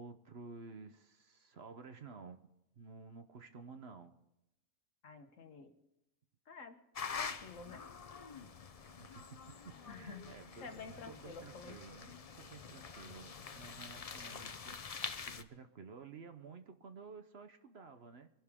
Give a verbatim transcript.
Outras obras não, não, não costumo não. Ah, entendi. É, tranquilo, né? Você é bem tranquilo comigo. Bem tranquilo. Eu lia muito quando eu só estudava, né?